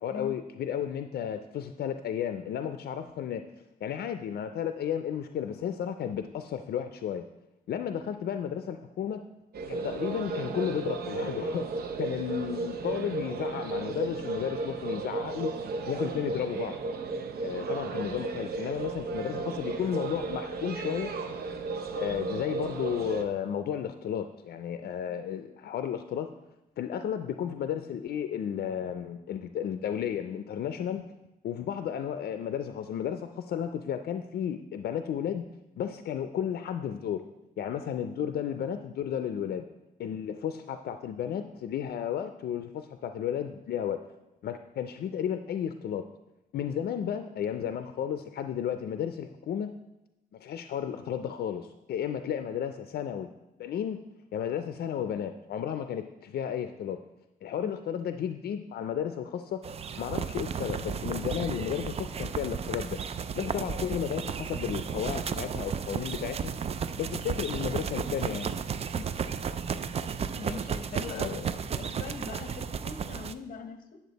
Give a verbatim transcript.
حوار مم. قوي كبير قوي ان انت تتفصل ثلاث ايام، اللي انا ما كنتش اعرفه ان يعني عادي، ما ثلاث ايام ايه المشكله، بس هي الصراحه كانت بتاثر في الواحد شويه. لما دخلت بقى المدرسه الحكومه، كان تقريبا كان كله بيضرب في بعضه. كان الطالب يزعق مع المدرس، والمدرس ممكن يزعق له، ممكن الاثنين يضربوا بعض. آه، طبعا كان نظام مختلف، انما مثلا في المدرسه الخاصه بيكون الموضوع محكوم شويه. آه، زي برضو آه، موضوع الاختلاط، يعني آه، حوار الاختلاط في الاغلب بيكون في المدارس الايه ال- ال- الدوليه الانترناشونال، وفي بعض انواع المدارس الخاصه. المدرسه الخاصه اللي انا كنت فيها كان في بنات وولاد، بس كانوا كل حد في دور، يعني مثلا الدور ده للبنات، الدور ده للولاد. الفسحه بتاعت البنات ليها وقت، والفسحه بتاعت الولاد ليها وقت. ما كانش فيه تقريبا اي اختلاط. من زمان بقى، ايام زمان خالص لحد دلوقتي، المدارس الحكومه ما فيهاش حوار الاختلاط ده خالص. يا اما تلاقي مدرسه ثانوي بنين، يا مدرسه ثانوي بنات، عمرها ما كانت فيها اي اختلاط. الحوار الاختلاط ده جه جديد مع المدارس الخاصه، ما اعرفش ايه السبب، بس من زمان المدارس الخاصه كان فيها الاختلاط ده. بس طبعا كل مدرسه حسب القواعد بتاعتها او القوانين بتاعتها، بس بتفرق من المدرسه للتانيه يعني. حلو قوي. طب السؤال بقى، انت بتكون في القانون بقى نفسه